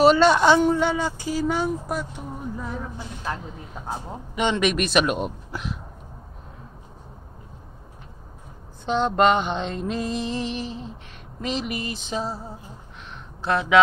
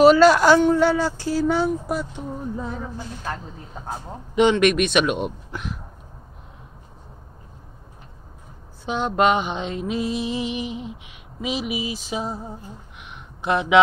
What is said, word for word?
Wala ang lalaki ng patula. Meron pa nagtago dito ka mo? Doon baby sa loob. Sa bahay ni Melissa kada